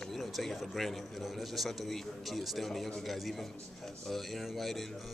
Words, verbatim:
We don't take it for granted. You know, that's just something we keep instilling the younger guys, even uh, Aaron White and uh,